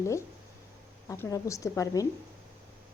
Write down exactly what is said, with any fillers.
আপনারা বুঝতে পারবেন।